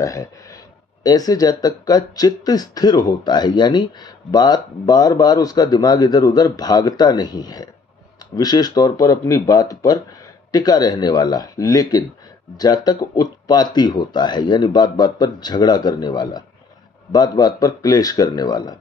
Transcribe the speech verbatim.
है। ऐसे जातक का चित्त स्थिर होता है, यानी बात बार बार उसका दिमाग इधर उधर भागता नहीं है, विशेष तौर पर अपनी बात पर टिका रहने वाला। लेकिन जातक उत्पाती होता है, यानी बात बात पर झगड़ा करने वाला, बात बात पर क्लेश करने वाला।